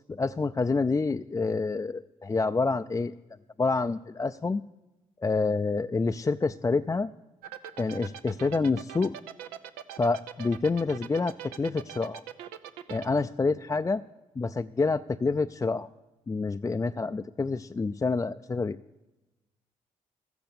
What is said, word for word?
أسهم الخزينة دي آه، هي عبارة عن إيه؟ عبارة عن الأسهم آه، اللي الشركة اشترتها، يعني اش- اشتريتها من السوق، فبيتم تسجيلها بتكلفة شرائها. يعني أنا اشتريت حاجة بسجلها بتكلفة شرائها، مش بقيمتها، لا، بتكلفة الش- الشيء اللي أنا اشتريتها بيه.